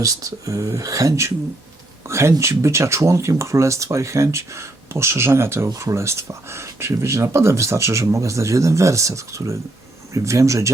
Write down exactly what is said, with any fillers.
jest chęć, chęć bycia członkiem królestwa i chęć poszerzania tego królestwa. Czyli wiecie, naprawdę wystarczy, że mogę zdać jeden werset, który wiem, że działa.